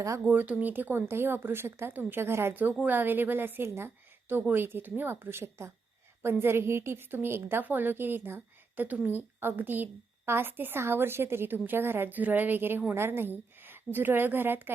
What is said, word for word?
बघा गूळ तुम्ही इथे कोणताही वापरू शकता, तुमच्या घरात जो गूळ अवेलेबल असेल ना तो गूळ इथे तुम्ही वापरू शकता। पण जर ही टिप्स तुम्ही एकदा फॉलो केली ना तर तुम्ही अगदी पाच ते सहा वर्ष तरी तुमच्या घरात झुरळ वगैरे होणार नाही। झुरळ घरात